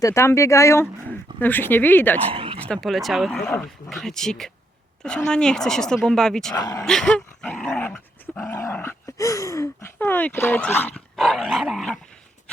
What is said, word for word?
te tam biegają. No już ich nie widać. Gdzieś tam poleciały. Krecik. To się ona nie chce się z tobą bawić. Oj, krecik.